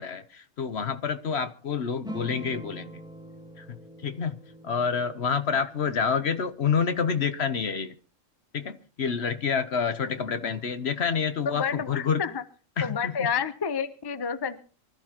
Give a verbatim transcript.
है, तो वहाँ पर तो आपको लोग बोलेंगे ही बोलेंगे। ठीक है? और वहाँ पर आप जाओगे तो उन्होंने कभी देखा नहीं है ये, ठीक है? कि लड़कियाँ क छोटे कपड़े पहनती हैं, देखा नहीं है तो तो वो आपको बट घूर-घूर तो बट यार एक चीज हो सकती